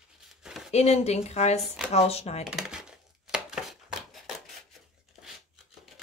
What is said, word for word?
innen den Kreis rausschneiden.